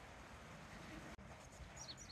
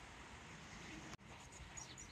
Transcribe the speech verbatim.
(no speech)